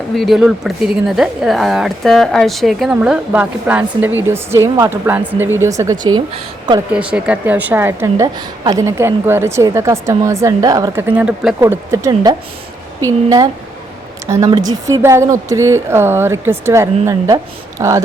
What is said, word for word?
വീഡിയോയിൽ ഉൾപ്പെടുത്തിയിരിക്കുന്നത്. അടുത്ത ആഴ്ചയൊക്കെ നമ്മൾ ബാക്കി പ്ലാന്റ്സിൻ്റെ വീഡിയോസ് ചെയ്യും, വാട്ടർ പ്ലാന്റ്സിൻ്റെ വീഡിയോസൊക്കെ ചെയ്യും. കൊളക്കേഷ്യയൊക്കെ അത്യാവശ്യമായിട്ടുണ്ട്. അതിനൊക്കെ എൻക്വയറി ചെയ്ത കസ്റ്റമേഴ്സ് ഉണ്ട്, അവർക്കൊക്കെ ഞാൻ റിപ്ലൈ കൊടുത്തിട്ടുണ്ട്. പിന്നെ നമ്മുടെ ജിഫി ബാഗിന് ഒത്തിരി റിക്വസ്റ്റ് വരുന്നുണ്ട്. അത്